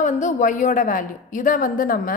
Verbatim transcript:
வந்து y ஓட value. இதை வந்து நம்ம